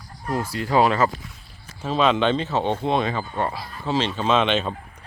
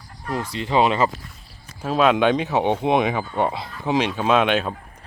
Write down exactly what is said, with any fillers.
ทุ่งสีทองเลยครับทั้งบ้านใดไม่เข้าออกห่วงเลยครับก็คอมเมนต์เข้ามาได้ครับ